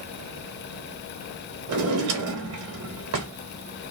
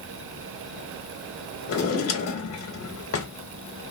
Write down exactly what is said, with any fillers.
(no speech)